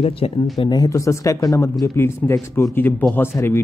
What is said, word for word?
Channel पे नए हैं तो सब्सक्राइब करना मत भूलिए प्लीज। एक्सप्लोर कीजिए बहुत सारे वीडियो